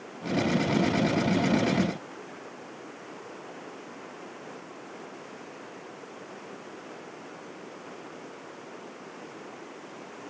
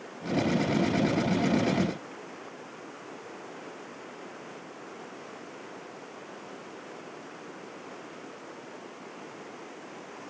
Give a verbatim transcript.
(no speech)